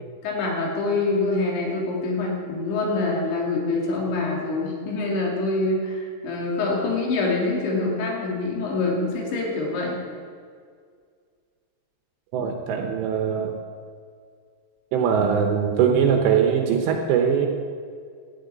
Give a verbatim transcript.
Căn bản là tôi hè này tôi có kế hoạch luôn là là gửi về cho ông bà rồi nên là tôi ờ, không, không nghĩ nhiều đến những trường hợp khác, mình nghĩ mọi người cũng xem xem kiểu vậy. Rồi tại ờ, nhưng mà tôi nghĩ là cái chính sách đấy